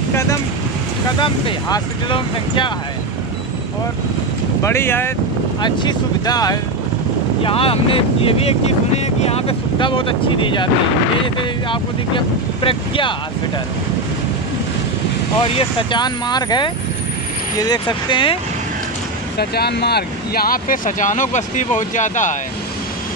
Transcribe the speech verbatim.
कदम कदम पे हॉस्पिटलों की संख्या है और बड़ी है, अच्छी सुविधा है। यहाँ हमने ये भी एक चीज़ सुनी है कि यहाँ पे सुविधा बहुत अच्छी दी जाती है। जैसे आपको देखिए प्रज्ञा हॉस्पिटल, और ये सचान मार्ग है, ये देख सकते हैं सचान मार्ग। यहाँ पे सचानक बस्ती बहुत ज़्यादा है।